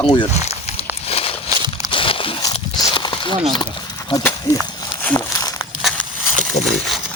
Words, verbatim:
Nguyot. Mana? Ada, iya. Iya.